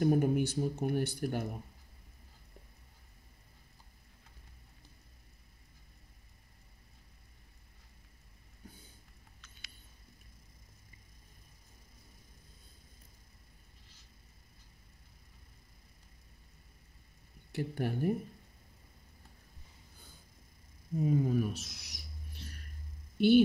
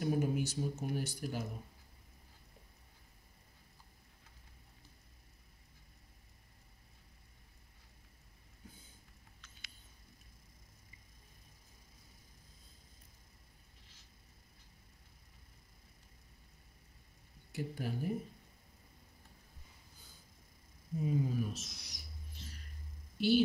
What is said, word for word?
Hacemos lo mismo con este lado. ¿Qué tal, eh? Vámonos. Y